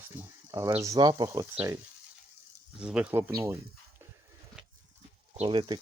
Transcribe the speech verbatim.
Але запах оцей з вихлопної, коли ти